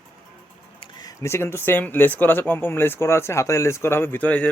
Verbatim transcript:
নিচে কিন্তু same less করা আছে, পম্পম লেস করা আছে, হাতায় লেস করা হবে, ভিতরে এই যে